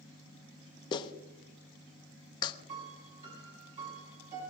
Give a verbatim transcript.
(no speech)